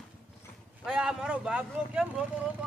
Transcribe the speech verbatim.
આ મારો બાબલો કેમ રોતો રોતો